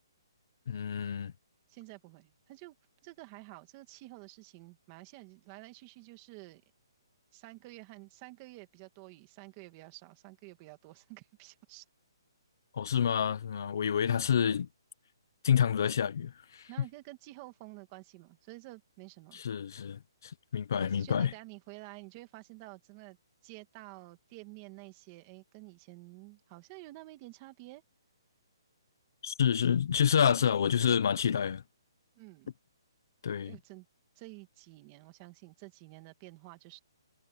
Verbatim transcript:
嗯，现在不会，它就这个还好，这个气候的事情，马来西亚来来去去就是三个月和三个月比较多雨，三个月比较少，三个月比较多，三个月比较少。哦，是吗？是吗？我以为它是经常都在下雨。那个跟季候风的关系嘛，所以这没什么。是是是，明白我是觉得，等明白。下你回来，你就会发现到真的街道、店面那些，诶，跟以前好像有那么一点差别。是是，其实啊是啊，我就是蛮期待的。嗯，因为对，真这一几年，我相信这几年的变化就是。